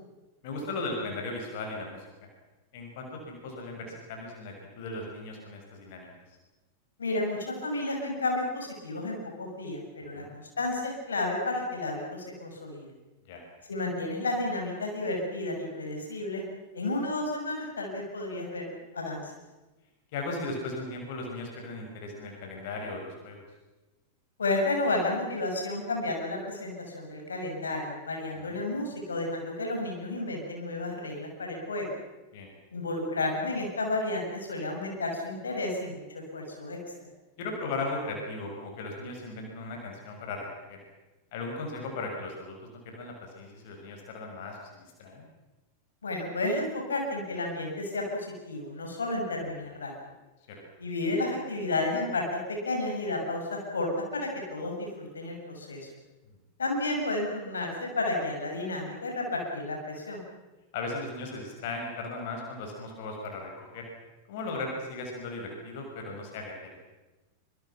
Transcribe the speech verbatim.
Me gusta lo del calendario visual y la música. ¿En cuánto tiempo suelen verse cambios en la actitud de los niños con estas dinámicas? Mira, muchas familias ven cambios positivos en pocos días, pero la constancia es clave para que el hábito se consolide. Ya. Si mantienes las dinámicas divertidas y predecibles, en una o dos semanas tal vez podrías ver avances. ¿Qué hago si después de un tiempo los niños pierden interés en el calendario o los juegos? Puedes renovar la motivación cambiando la presentación del calendario, variando la música o dejando que los niños inventen nuevas reglas para el juego. Bien. Involucrarlos en esta variante suele aumentar su interés y mucho esfuerzo extra. Quiero probar algo creativo, como que los niños inventen una canción para recoger. ¿Algún consejo para que los adultos no pierdan la paciencia si los niños tardan más o se distraen? Bueno, puedes enfocarte en que el ambiente sea positivo, no solo en terminar rápido. Divide las actividades en partes pequeñas y da pausas cortas para que todos disfruten el proceso. También pueden turnarse para guiar la dinámica y repartir la presión. A veces los niños se distraen y tardan más cuando hacemos juegos para recoger. ¿Cómo lograr que siga siendo divertido pero no sea agresivo?